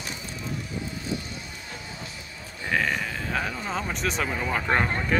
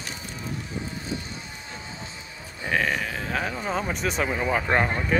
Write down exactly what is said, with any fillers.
And I don't know how much this I'm going to walk around and look at.